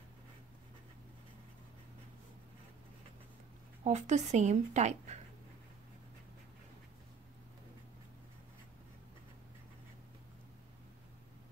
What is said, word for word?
of the same type.